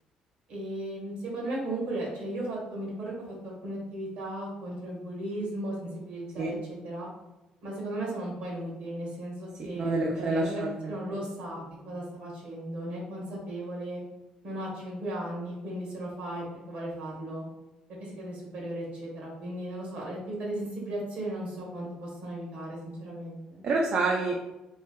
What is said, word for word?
Ehm, secondo me comunque le cioè io ho fatto mi ricordo che ho fatto alcune attività contro il bullismo, sensibilizza Sì. eccetera, ma secondo me sono un po' inutili, nel senso Sì, sono che, delle cose da ehm, il lasciare ragazzino non lo sa che cosa sta facendo, ne è consapevole, non ha cinque anni, quindi se lo fa è perché vuole farlo, perché si crede superiore eccetera. Quindi non lo so, le attività di sensibilizzazione non so quanto possano aiutare sinceramente. Però sai